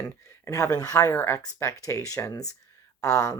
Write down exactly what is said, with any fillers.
and having higher expectations um,